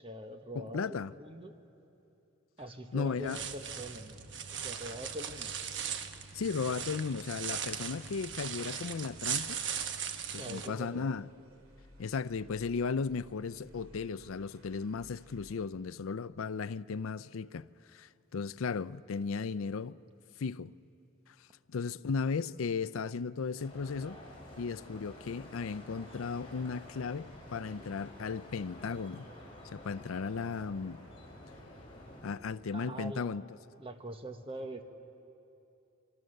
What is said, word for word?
sea, ¿Con robaba a todo el plata? mundo, así fuera No, era, buenas personas, ¿no? O sea, robaba a todo el mundo. sí, robaba a todo el mundo. O sea, la persona que cayera como en la trampa, pues A no ese pasa perdón. nada. Exacto, y pues él iba a los mejores hoteles, o sea, los hoteles más exclusivos, donde solo lo- va la gente más rica. Entonces, claro, tenía dinero fijo. Entonces, una vez eh, estaba haciendo todo ese proceso y descubrió que había encontrado una clave para entrar al Pentágono, o sea, para entrar a la, mm, a- al tema del Ah, Pentágono. Entonces, la cosa está de